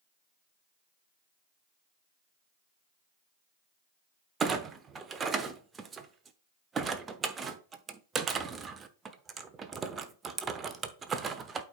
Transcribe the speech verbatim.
(no speech)